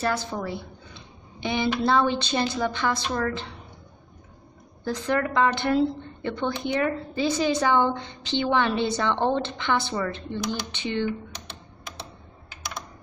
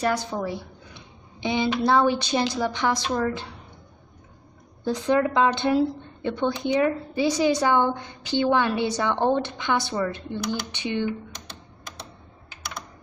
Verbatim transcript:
successfully. And now we change the password. The third button you put here, this is our P one, is our old password. You need to